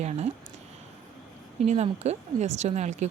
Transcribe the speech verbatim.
ഇനി നമുക്ക് ജസ്റ്റ് ഒന്ന് ഇളക്കി